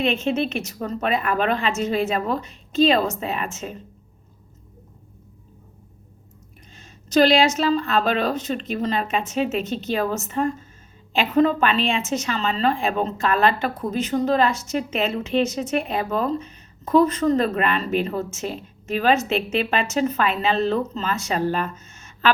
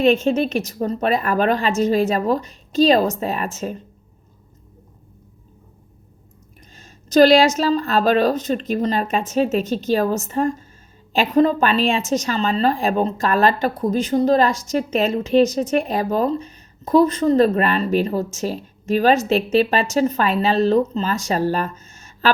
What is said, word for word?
রেখে দিই, কিছুক্ষণ পরে আবারও হাজির হয়ে যাব কি অবস্থায় আছে। চলে আসলাম আবারও শুটকি ভুনার কাছে, দেখি কি অবস্থা। এখনও পানি আছে সামান্য এবং কালারটা খুবই সুন্দর আসছে, তেল উঠে এসেছে এবং খুব সুন্দর গ্রান বের হচ্ছে। ভিউয়ার্স দেখতেই পাচ্ছেন ফাইনাল লুক, মাশাআল্লাহ।